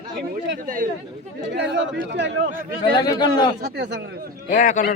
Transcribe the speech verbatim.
সাথে